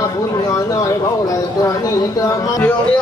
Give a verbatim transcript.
不要那头来，这你这么